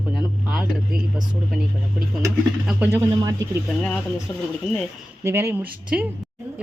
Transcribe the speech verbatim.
கொஞ்சம் பால் இருக்குது, இப்போ சூடு பண்ணி கொஞ்சம் குடிக்கணும். நான் கொஞ்சம் கொஞ்சம் மாற்றி குடிப்பேங்க, நான் கொஞ்சம் சூடு பண்ணி குடிக்கணும். இந்த வேலையை முடிச்சுட்டு